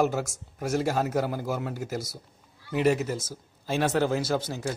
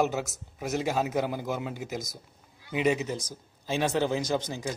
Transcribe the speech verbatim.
drugs ప్రజలకి హానికరమని గవర్నమెంట్కి తెలుసు, మీడియాకి తెలుసు, అయినా సరే వైన్ షాప్స్ని ఎంకరేజ్